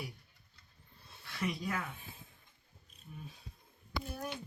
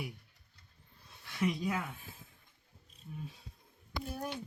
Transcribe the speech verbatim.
Iya. Hmm.